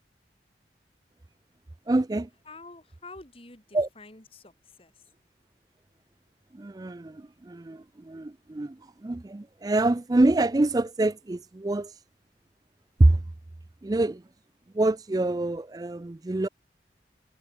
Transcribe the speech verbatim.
Okay. How how do you define success? Mm, mm, mm, mm. Okay. Um, for me, I think success is what you know, what your um, you